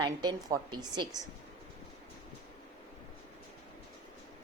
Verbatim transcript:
nineteen forty-six.